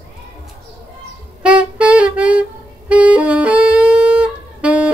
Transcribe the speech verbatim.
(no speech)